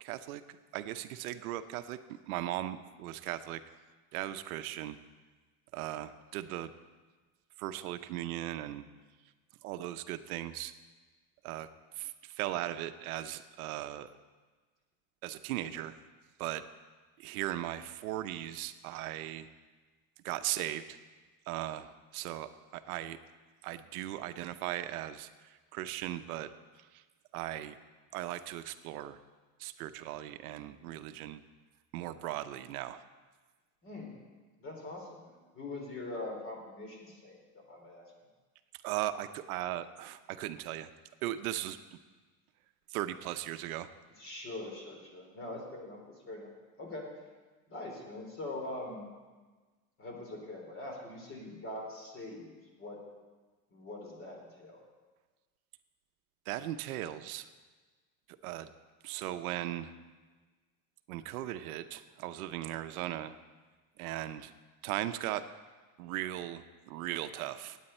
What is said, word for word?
Catholic, I guess you could say. Grew up Catholic. My mom was Catholic, dad was Christian. Uh, did the First Holy Communion and all those good things. Uh, f- fell out of it as uh, as a teenager, but here in my forties, I got saved. Uh, so I, I I do identify as Christian, but I I like to explore spirituality and religion more broadly now. Hmm, that's awesome. Who was your uh, confirmation saint? If you don't mind me asking. Uh, I, cou- uh, I couldn't tell you. It, wa- this was thirty plus years ago. Sure, sure, sure. No, that's fair enough. That's fair enough. Okay, nice, man. So, um, I hope it's okay if I ask. When you say you got saved, what what does that entail? That entails, uh, so when when COVID hit, I was living in Arizona, and times got real, real tough.